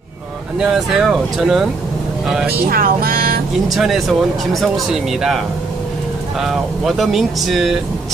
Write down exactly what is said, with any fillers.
어, 안녕하세요. 저는 어, 인, 인천에서 온 김성수입니다. 어, 워더밍츠